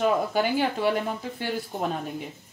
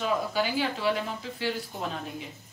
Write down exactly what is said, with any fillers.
करेंगे और twelve M M पे फिर इसको बना लेंगे।